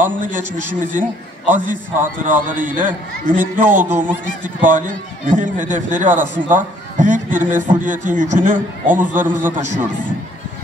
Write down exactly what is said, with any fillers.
Anlı geçmişimizin aziz hatıraları ile ümitli olduğumuz istikbalin mühim hedefleri arasında büyük bir mesuliyetin yükünü omuzlarımızda taşıyoruz.